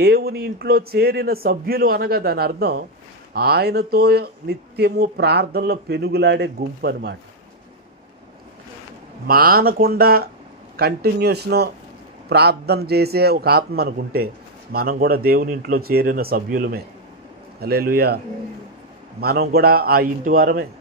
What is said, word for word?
దేవుని ఇంట్లో చేరిన సభ్యులు అనగా దాని అర్థం ఆయనతో నిత్యము ప్రార్థనలో పెనుగులాడే గుంపు అన్నమాట. మానకుండా కంటిన్యూషన్ ప్రార్థన చేసే ఒక ఆత్మ అనుకుంటే మనం కూడా దేవుని ఇంట్లో చేరిన సభ్యులమే. హల్లెలూయా, మనం కూడా ఆ ఇంటి వారమే.